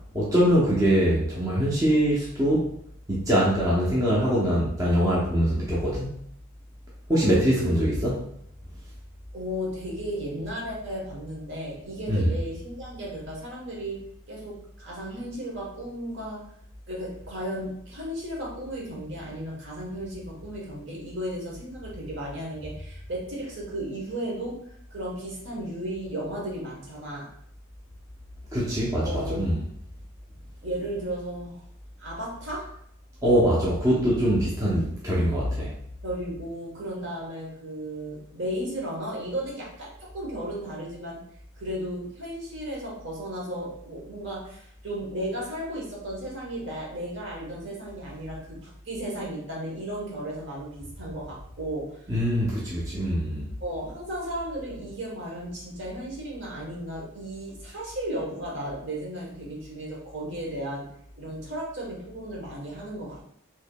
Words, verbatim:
어쩌면 그게 정말 현실일 수도 있지 않을까라는 생각을 하고 난, 난 영화를 보면서 느꼈거든. 혹시 매트릭스 본 적 있어? 어, 되게 옛날에 봤는데 이게 되게 음. 신기한 게 그러니까 사람들이 계속 가상현실과 꿈과 그러니까 과연 현실과 꿈의 경계 아니면 가상현실과 꿈의 경계 이거에 대해서 생각을 되게 많이 하는 게 매트릭스 그 이후에도 그런 비슷한 유의 영화들이 많잖아. 그렇지, 맞아, 맞아. 어, 음. 예를 들어서 아바타? 어, 맞아. 그것도 좀 비슷한 결인 것 같아. 그리고 그런 다음에 그 메이즈 러너 이거는 약간 조금 결은 다르지만 그래도 현실에서 벗어나서 뭐- 뭔가 좀 내가 살고 있었던 세상이 나, 내가 알던 세상이 아니라 그 밖의 세상이 있다는 이런 결에서 많이 비슷한 것 같고 음, 그치, 그치. 음. 어, 항상 사람들은 이게 과연 진짜 현실인가 아닌가 이 사실 여부가 나, 내 생각에 되게 중요해서 거기에 대한 이런 철학적인 토론을 많이 하는 것 같아.